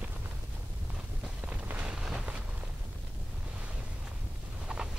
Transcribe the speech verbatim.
(no speech)